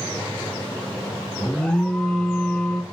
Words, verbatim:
(no speech)